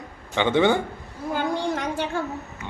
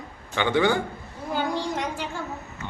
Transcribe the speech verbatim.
টাকা দেবে না? আমি মাঞ্জা খাবো।